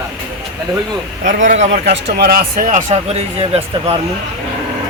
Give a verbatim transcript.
তারপরে আমার কাস্টমার আছে, আশা করি যে বেচতে পারবো।